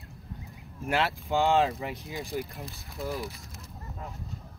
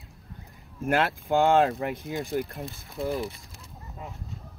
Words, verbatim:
Not far, right here, so it comes close. Oh.